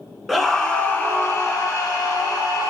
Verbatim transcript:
(no speech)